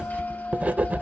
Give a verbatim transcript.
(no speech)